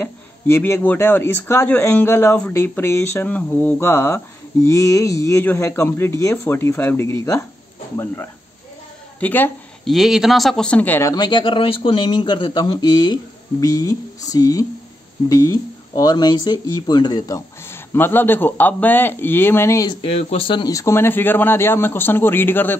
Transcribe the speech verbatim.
ये भी एक बोट है और इसका जो एंगल ऑफ डिप्रेशन होगा ये ये जो है कंप्लीट ये पैंतालीस डिग्री का बन रहा है। ठीक है, ये इतना सा क्वेश्चन कह रहा है तो मैं क्या कर रहा हूं, इसको नेमिंग कर देता हूं ए बी सी डी और मैं इसे ई पॉइंट देता हूं। मतलब देखो अब मैं ये मैंने क्वेश्चन इसको मैंने फिगर बना दिया, मैं क्वेश्चन को रीड कर देता हूं।